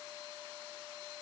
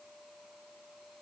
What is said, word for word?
(no speech)